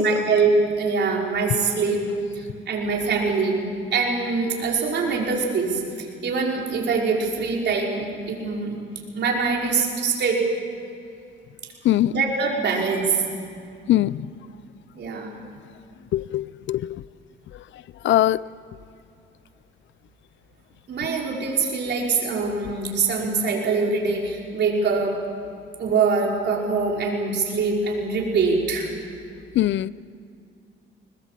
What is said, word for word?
my health, yeah, my sleep, and my family, and also my mental space. Even if I get free time, it, mm, my mind is straight. Hmm. That not balance. Hmm. Yeah. Uh, My routines feel like um, some cycle every day. Wake up, work, come home, and sleep and repeat. hmm.